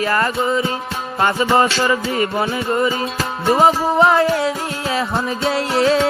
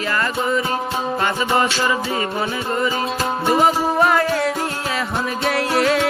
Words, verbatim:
গরি পাঁচ বছর জীবন গরি দুয়া বুয়া এরি এখন গেয়ে